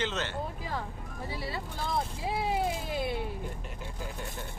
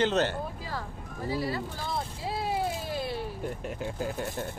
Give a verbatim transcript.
मिल रहा है। ओ क्या मजे ले रहा पुलाव। ये